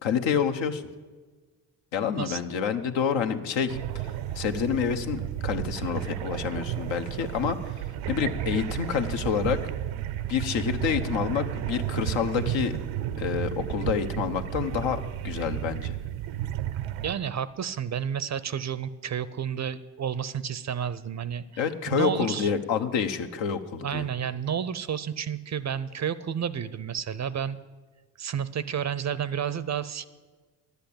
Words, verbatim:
Kaliteye ulaşıyorsun. Yalan mı Nasıl? bence? Bence doğru. Hani bir şey sebzenin meyvesinin kalitesine ula- ulaşamıyorsun belki ama ne bileyim eğitim kalitesi olarak bir şehirde eğitim almak bir kırsaldaki e, okulda eğitim almaktan daha güzel bence. Yani haklısın. Benim mesela çocuğumun köy okulunda olmasını hiç istemezdim. Hani Evet, ne köy okulu olursa diyerek adı değişiyor, köy okulu diye. aynen yani ne olursa olsun çünkü ben köy okulunda büyüdüm mesela. Ben sınıftaki öğrencilerden biraz daha